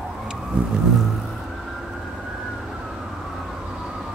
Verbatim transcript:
(no speech)